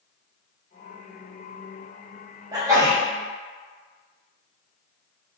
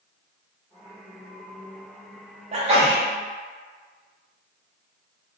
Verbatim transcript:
(no speech)